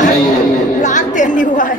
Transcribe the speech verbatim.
है ये राग नहीं हुआ है।